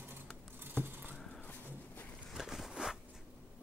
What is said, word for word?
(no speech)